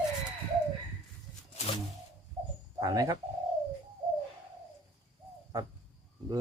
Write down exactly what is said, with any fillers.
ผ่านไหมครับ